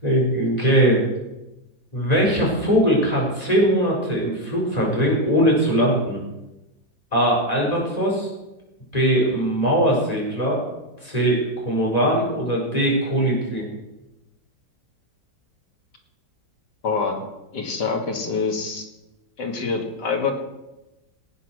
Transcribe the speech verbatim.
Okay. Welcher Vogel kann zehn Monate im Flug verbringen, ohne zu landen? A. Albatros, B. Mauersegler, C. Kormoran oder D. Kolibri? Aber ich sage, es ist entweder Albert